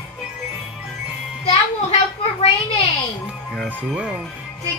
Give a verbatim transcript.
That will help for raining. Yes, it will.